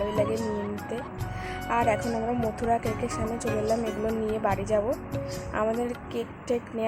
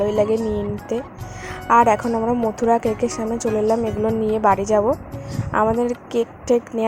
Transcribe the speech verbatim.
ভালোই লাগে নিয়ে নিতে। আর এখন আমরা মথুরা কেকের সামনে চলে এলাম, এগুলো নিয়ে বাড়ি যাব। আমাদের কেক টেক